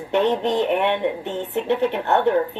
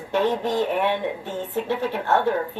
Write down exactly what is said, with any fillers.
baby and the significant other